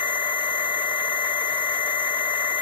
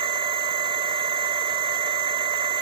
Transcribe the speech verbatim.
(no speech)